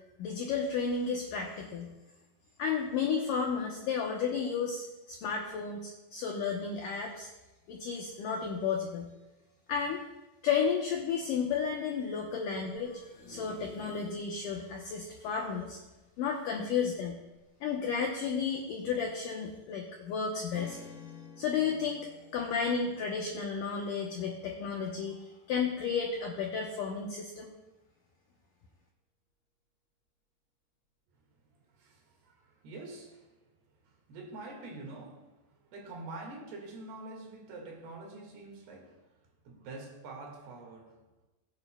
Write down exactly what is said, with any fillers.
digital training is practical. And many farmers they already use smartphones, so learning apps, which is not impossible. And training should be simple and in local language, so technology should assist farmers, not confuse them. And gradually introduction like works best. So do you think combining traditional knowledge with technology can create a better farming system? Yes, that might be, you know, like combining traditional knowledge with the technology seems like the best path forward.